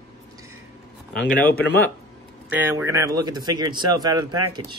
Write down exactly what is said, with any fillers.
I'm going to open them up, and we're going to have a look at the figure itself out of the package.